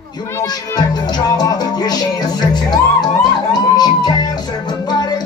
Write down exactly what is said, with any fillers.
You know she like the drama, yeah, she is sexy mama. And when she dance, everybody